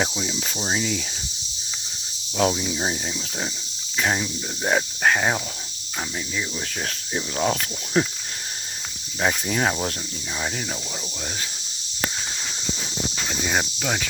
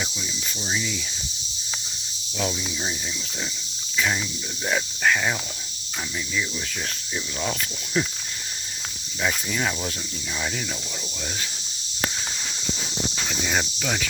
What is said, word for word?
Equity before any logging or anything was done came to that howl. I mean, it was just, it was awful. Back then I wasn't, you know, I didn't know what it was. And then a bunch